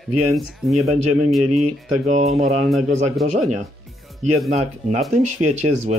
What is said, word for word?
więc nie będziemy mieli tego moralnego zagrożenia. Jednak na tym świecie złe